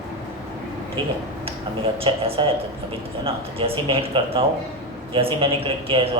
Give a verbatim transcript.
ठीक है। अब मेरा अच्छा ऐसा है तो अभी है ना, तो जैसे ही मैं हिट करता हूँ, जैसे ही मैंने क्लिक किया है तो